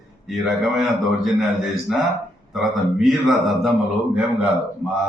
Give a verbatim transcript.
ఈ రకమైన దౌర్జన్యాలు చేసినా తర్వాత మీరు దద్దమ్మలు మేము కాదు మా